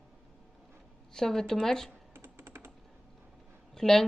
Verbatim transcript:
Ça va te mettre. Klein